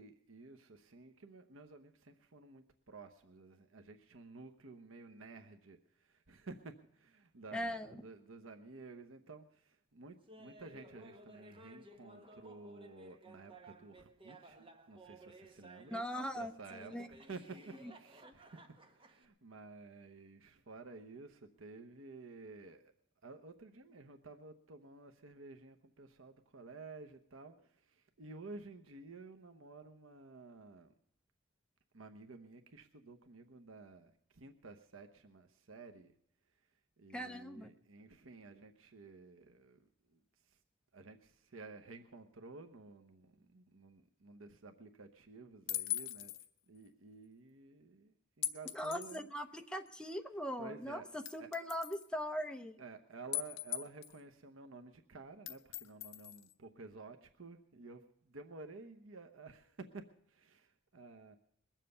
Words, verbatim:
isso, assim, que meus amigos sempre foram muito próximos. A gente tinha um núcleo meio nerd da, é. do, dos amigos, então muito, muita gente a gente também reencontrou na época do Orkut, não sei se você se lembra Nossa, dessa época. Mas fora isso, teve... Outro dia mesmo, eu estava tomando uma cervejinha com o pessoal do colégio e tal, e hoje em dia eu namoro uma, uma amiga minha que estudou comigo da quinta, sétima série. E, Caramba! Enfim, a gente, a gente se reencontrou no, no, num desses aplicativos aí, né? E... e engatou. Nossa, no aplicativo! Pois Nossa, é. super é, love story! É, ela, ela reconheceu meu nome de cara, né? Porque meu nome é um pouco exótico e eu demorei a, a,